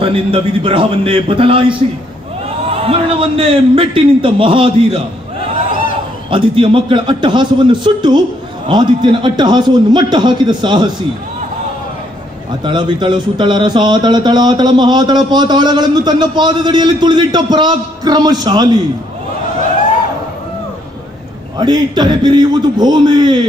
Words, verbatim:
ನಿಂದ ವಿಧಿ ಬರಹವನ್ನೇ ಬದಲಾಯಿಸಿ ಮರಣವನ್ನೇ ಮೆಟ್ಟಿ ನಿಂತ ಮಹಾಧೀರ. ಅದಿತಿಯ ಮಕ್ಕಳ ಅಟ್ಟಹಾಸವನ್ನು ಸುಟ್ಟು ಆದಿತ್ಯನ ಅಟ್ಟಹಾಸವನ್ನು ಮಟ್ಟ ಹಾಕಿದ ಸಾಹಸಿ. ಅತಳ ವಿತಳ ಸುತಳ ರಸ ತಳ ತಳ ತಳ ಮಹಾತಳ ಪಾತಾಳಗಳನ್ನು ತನ್ನ ಪಾದದಡಿಯಲ್ಲಿ ತುಳಿದಿಟ್ಟ ಪರಾಕ್ರಮಶಾಲಿ. ಅಡಿಯಿಟ್ಟರೆ ಬಿರಿಯುವುದು ಭೂಮಿ.